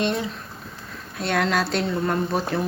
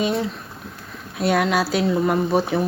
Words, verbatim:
Hayaan natin lumambot yung